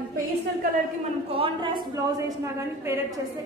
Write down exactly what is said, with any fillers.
pastel colour కి మనం contrast blouse వేసినా కానీ పేరప్ చేస్తే